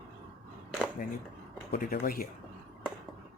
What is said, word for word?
Then you put it over here.